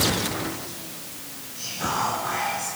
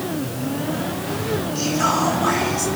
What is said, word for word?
You always